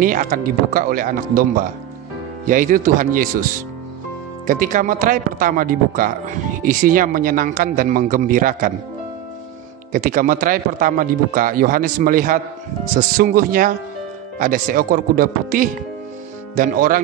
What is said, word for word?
ini akan dibuka oleh anak domba, yaitu Tuhan Yesus. Ketika meterai pertama dibuka, isinya menyenangkan dan menggembirakan. Ketika meterai pertama dibuka, Yohanes melihat sesungguhnya ada seekor kuda putih dan orang